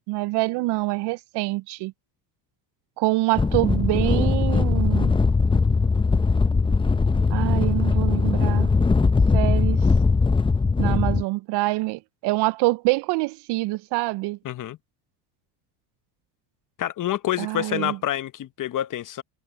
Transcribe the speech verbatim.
Não é velho, não, é recente. Com um ator bem... Ai, eu não vou lembrar. Séries na Amazon Prime. É um ator bem conhecido, sabe? Uhum. Cara, uma coisa que vai sair na Ai. Prime que pegou atenção